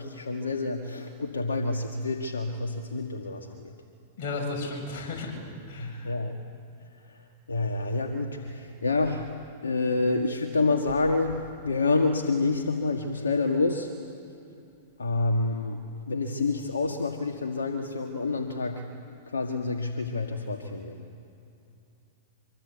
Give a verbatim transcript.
schon sehr, sehr gut dabei, was das Wirtschaft, was das mit und sowas angeht. Ja, das ist stimmt. ja, ja, ja, ja, gut. Ja, äh, ich würde da mal sagen, wir hören uns demnächst nochmal. Ich muss leider los. Ähm, wenn es hier nichts ausmacht, würde ich dann sagen, dass wir auf einem anderen Tag quasi unser Gespräch weiter fortführen.